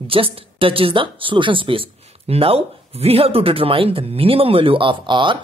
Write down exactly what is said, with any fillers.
just touches the solution space. Now we have to determine the minimum value of R